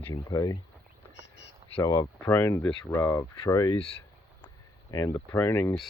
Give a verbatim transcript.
P. So I've pruned this row of trees, and the prunings